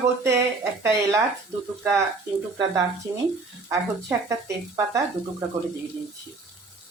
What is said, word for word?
বলতে একটা এলাচ, দু টুকরা তিন টুকরা দারচিনি আর হচ্ছে একটা তেজপাতা দু টুকরা করে দিয়ে দিয়েছি।